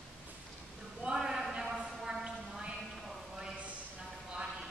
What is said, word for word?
The water never formed mind or voice like a body,